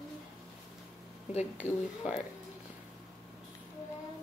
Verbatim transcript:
the gooey part.